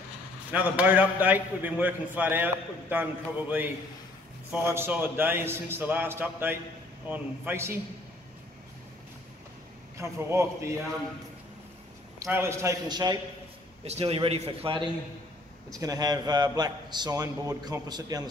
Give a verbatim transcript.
Another boat update. We've been working flat out. We've done probably five solid days since the last update on Facey. Come for a walk. The um, trailer's taken shape. It's nearly ready for cladding. It's going to have uh, black signboard composite down the